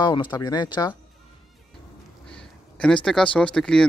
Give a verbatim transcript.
o no está bien hecha. En este caso, este cliente